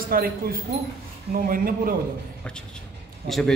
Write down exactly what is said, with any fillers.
तारीख को इसको नौ महीने पूरे हो जाते हैं। अच्छा अच्छा, इसे